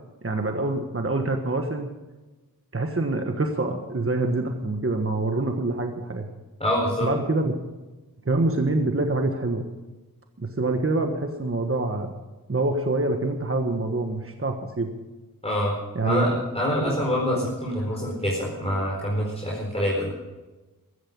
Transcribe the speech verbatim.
يعني بعد اول بعد اول ثلاث مواسم تحس ان القصه ازاي هتزيد اكتر من كده، ما ورونا كل حاجه في الحياه. اه بعد بالظبط. كده بت- كمان موسمين بتلاقي في حاجات حلوه، بس بعد كده بقى بتحس ان الموضوع بوخ شويه، لكن انت حابب الموضوع مش هتعرف تسيبه. اه انا يعني انا للاسف برضه انا سبته من الموسم التاسع، ما كملتش اخر ثلاثه دول.